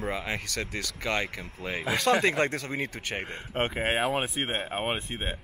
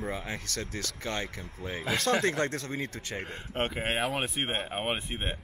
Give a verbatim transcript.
and he said this guy can play or something like this. So we need to check it. Okay, I want to see that. I want to see that.